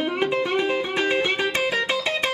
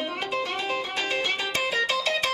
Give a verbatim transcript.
(no speech)